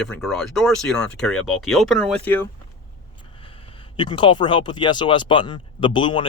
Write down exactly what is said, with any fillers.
different garage doors so you don't have to carry a bulky opener with you. You can call for help with the S O S button. The blue one